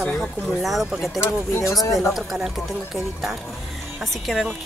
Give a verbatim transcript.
trabajo acumulado porque tengo videos del otro canal que tengo que editar. Así que vengo